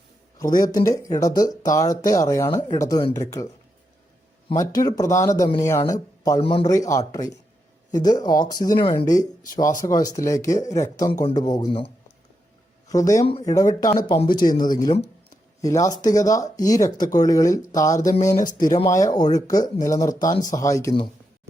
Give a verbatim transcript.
ഹൃദയത്തിൻ്റെ ഇടത് താഴത്തെ അറയാണ് ഇടത് വെൻട്രിക്കിൾ. മറ്റൊരു പ്രധാന ധമനിയാണ് പൾമണറി ആർട്ടറി. ഇത് ഓക്സിജന് വേണ്ടി ശ്വാസകോശത്തിലേക്ക് രക്തം കൊണ്ടുപോകുന്നു. ഹൃദയം ഇടവിട്ടാണ് പമ്പ് ചെയ്യുന്നതെങ്കിലും ഇലാസ്തികത ഈ രക്തക്കുഴലുകളിൽ താരതമ്യേന സ്ഥിരമായ ഒഴുക്ക് നിലനിർത്താൻ സഹായിക്കുന്നു.